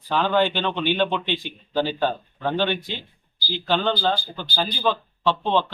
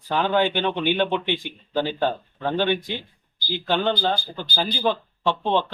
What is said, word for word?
చాలా అయిపోయిన ఒక నీళ్ళ పొట్టేసి దాన్ని ఇట్లా రంగరించి ఈ కళ్ళల్లో ఒక కంది పప్పు ఒక్క